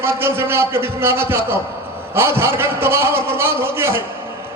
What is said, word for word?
माध्यम से मैं आपके बीच में आना चाहता हूं। आज झारखंड तबाह और बर्बाद हो गया है।